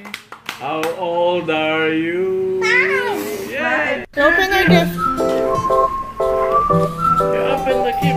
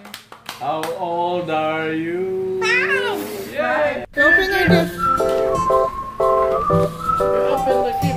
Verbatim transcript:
How old are you? Five. Yay! Open the gift.